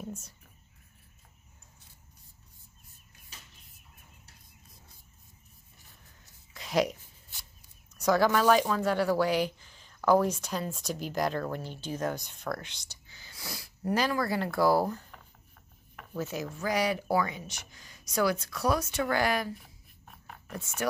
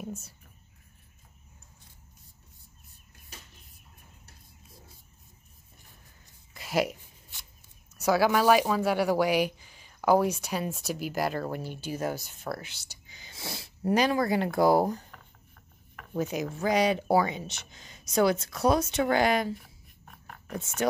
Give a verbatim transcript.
Okay, so I got my light ones out of the way. Always tends to be better when you do those first. And then we're going to go with a red orange. So it's close to red, but still